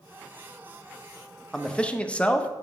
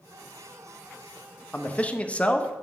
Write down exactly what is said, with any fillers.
On the fishing itself,